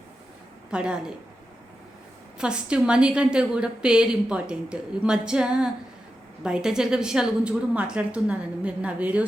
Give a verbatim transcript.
పడాలి. First money కంటే కూడా పేరు ఇంపార్టెంట్. ఈ మధ్య బయట జరిగే విషయాల గురించి కూడా మాట్లాడుతున్నానండి. మీరు నా వీడియోస్